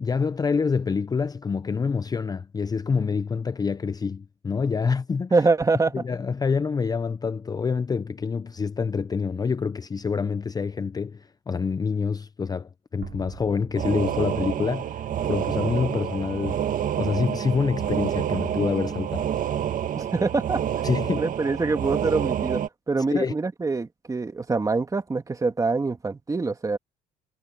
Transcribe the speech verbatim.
ya veo trailers de películas y como que no me emociona. Y así es como me di cuenta que ya crecí, ¿no? Ya, ya, ajá, ya no me llaman tanto. Obviamente de pequeño pues sí está entretenido, ¿no? Yo creo que sí, seguramente sí hay gente, o sea, niños, o sea, gente más joven que sí le gustó la película, pero pues a mí en lo personal, o sea, sí, sí fue una experiencia que me pudo haber saltado. Sí, Una experiencia que pudo ser omitida. Pero mira, sí, mira que, que, o sea, Minecraft no es que sea tan infantil, o sea.